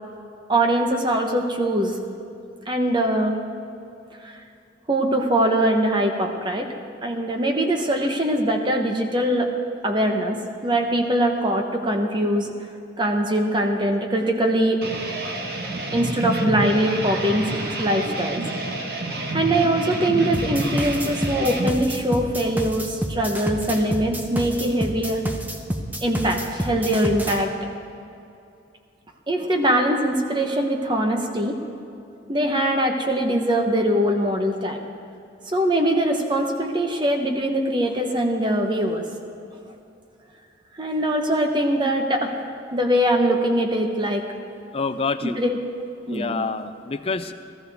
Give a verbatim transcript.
audiences also choose and uh, who to follow and hype up, right? And uh, maybe the solution is better digital awareness, where people are taught to confuse, consume content critically instead of blindly copying lifestyles. And I also think that influencers who openly show failures, struggles, and limits make a heavier impact, healthier impact. If they balance inspiration with honesty, they had actually deserved the role model tag. So maybe the responsibility is shared between the creators and uh, viewers. And also, I think that uh, the way I'm looking at it, like, Oh, got you. the- Yeah, because